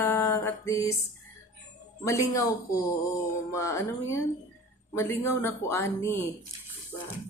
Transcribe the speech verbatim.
uh, at least malingaw ko, ma ano yan? Malingaw na ko ani, diba?